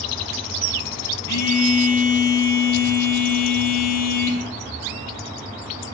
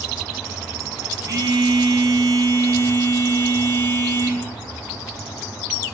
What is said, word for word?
(no speech)